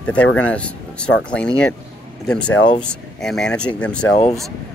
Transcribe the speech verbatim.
that they were going to start cleaning it themselves and managing it themselves.